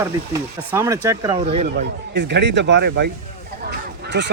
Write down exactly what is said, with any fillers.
कर दी सामने चेक कराओ रोहेल भाई, इस घड़ी तो बारे भाई